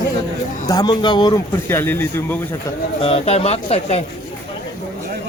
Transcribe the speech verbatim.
धामणगाववरून फरशी आलेली तुम्ही बघू शकता. काय मागताय काय